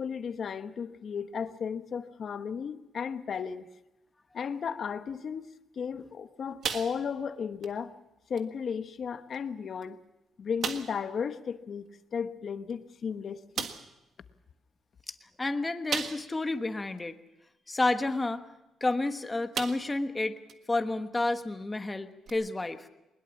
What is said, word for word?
designed to create a sense of harmony and balance. And the artisans came from all over India, Central Asia, and beyond, bringing diverse techniques that blended seamlessly. And then there's the story behind it. Shah Jahan commis- uh, commissioned it for Mumtaz Mahal, his wife.